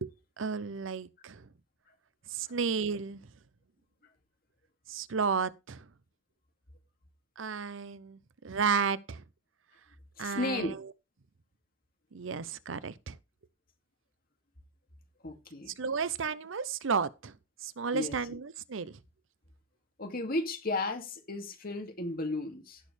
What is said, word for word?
uh, like snail, sloth, and rat, and Snail. yes, correct. Okay. Slowest animal, sloth. Smallest Yes, animal, yes. snail. Okay, which gas is filled in balloons?